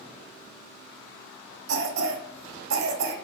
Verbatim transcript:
(no speech)